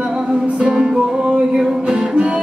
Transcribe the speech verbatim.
I'm so for you.